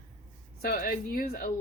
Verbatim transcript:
So I use a